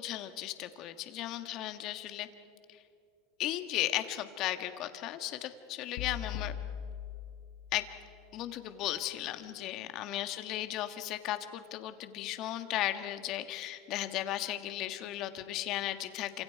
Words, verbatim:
বোঝানোর চেষ্টা করেছি। যেমন ধরেন যে আসলে এই যে এক সপ্তাহ আগের কথা, সেটা হচ্ছে হলো গিয়ে আমি আমার এক বন্ধুকে বলছিলাম যে, আমি আসলে এই যে অফিসে কাজ করতে, করতে ভীষণ টায়ার্ড হয়ে যাই। দেখা যায় বাসায় গেলে শরীরে অত বেশি এনার্জি থাকে